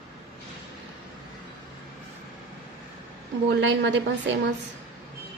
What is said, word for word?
बोल लाईन मध्ये पण सेमच.